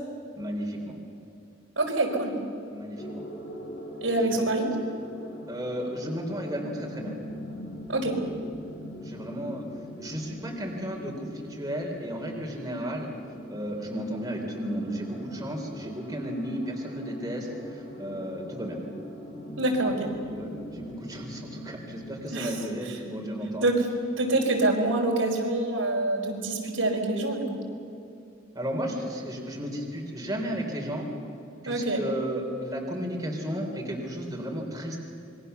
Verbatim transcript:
Magnifiquement. Ok, cool. Magnifiquement. Et avec son mari? Heu, je m'entends également très, très bien. OK. J'ai vraiment, heu je suis pas quelqu'un de conflictuel et en règle générale, heu, je m'entends bien avec tout le monde. J'ai beaucoup de chance, j'ai aucun ennemi, personne me déteste, heu, tout va bien. D'accord, OK. Ouais, j'ai beaucoup de chance en tout cas. J'espère que ça va durer pour Dieu m'entende. Donc peut-être que tu as moins l'occasion, heu, de te disputer avec les gens, du coup? Alors moi, je je je me dispute jamais avec les gens puisque OK. la communication est quelque chose de vraiment très